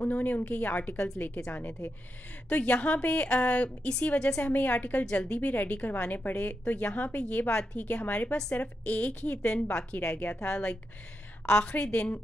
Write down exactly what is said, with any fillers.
उन्होंने उनके ये आर्टिकल्स लेके जाने थे। तो यहाँ पे आ, इसी वजह से हमें ये आर्टिकल जल्दी भी रेडी करवाने पड़े। तो यहाँ पे ये बात थी कि हमारे पास सिर्फ एक ही दिन बाकी रह गया था, लाइक आखिरी दिन